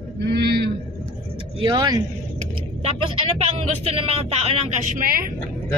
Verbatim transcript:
Mm, yun. Tapos ano pa ang gusto ng mga tao ng Kashmir?